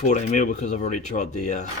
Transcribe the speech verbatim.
poured out of the middle because I've already tried the uh,